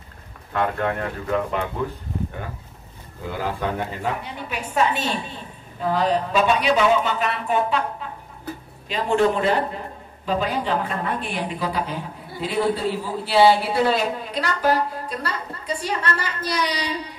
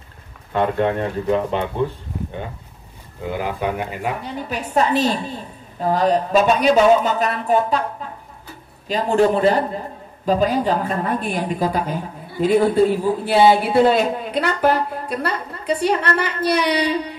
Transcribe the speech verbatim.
Harganya juga bagus, ya. Rasanya enak. Ini pesta nih, bapaknya bawa makanan kotak, ya mudah-mudahan bapaknya nggak makan lagi yang di kotak ya. Jadi untuk ibunya gitu loh ya. Kenapa? Karena kasihan anaknya.